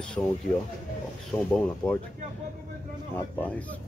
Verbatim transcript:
Som aqui, ó. Ó, que som bom na porta. Rapaz.